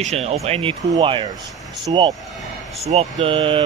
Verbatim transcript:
of any two wires. Swap, swap the